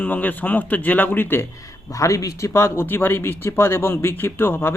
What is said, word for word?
পশ্চিমবঙ্গের সমস্ত জেলাগুলিতে ভারী বৃষ্টিপাত, অতি ভারী বৃষ্টিপাত এবং বিক্ষিপ্তভাবে